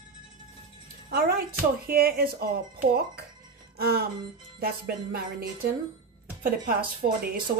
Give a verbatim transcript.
All right, so here is our pork um, that's been marinating for the past four days. So